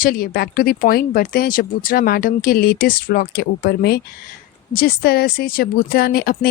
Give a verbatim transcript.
चलिए back to the point बढ़ते हैं चबूतरा मैडम के लेटेस्ट व्लॉग के ऊपर में। जिस तरह से चबूतरा ने अपने